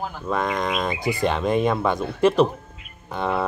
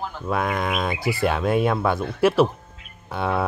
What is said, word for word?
và chia sẻ với anh em bà Dũng tiếp tục à,